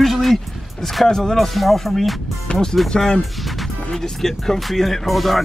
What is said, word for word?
Usually this car's a little small for me most of the time. Let me just get comfy in it. Hold on.